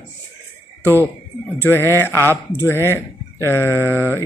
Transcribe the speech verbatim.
तो जो है आप जो है